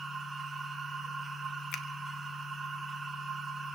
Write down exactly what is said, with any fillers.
(no speech)